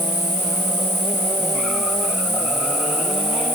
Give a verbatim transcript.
(no speech)